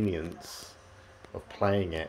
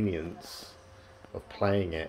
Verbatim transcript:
convenience of playing it